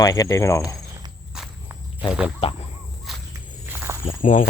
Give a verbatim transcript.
หน่อยเฮ็ดได้พี่น้องไทยเดินต่ำหมกม่วงก็